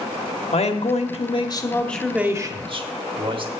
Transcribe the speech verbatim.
I am going to make some observations, was